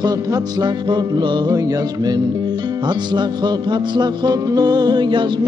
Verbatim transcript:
הצלחות, הצלחות, לא יזמין. הצלחות, הצלחות, לא יזמין.